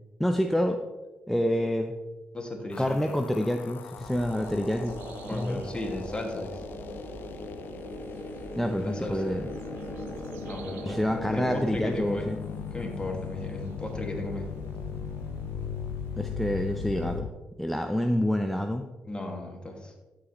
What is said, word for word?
No, sí, claro. Eh, Salsa teriyaki. carne con teriyaki. Sí, sí, a la teriyaki. Bueno, pero sí, de salsa. Ya, pero La no se salsa. puede. No, pero Se va carne el a la postre que teriyaki o llevo, así. ¿qué me importa? me- El postre que tengo me... Es que yo soy helado. Hela- un buen helado. No, no, estás...